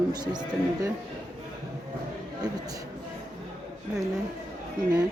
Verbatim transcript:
sisteminde. Evet. Böyle yine